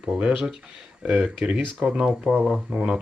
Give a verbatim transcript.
полежать. Киргизка одна впала, ну вона